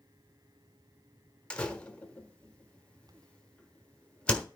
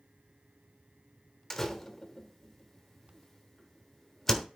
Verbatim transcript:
(no speech)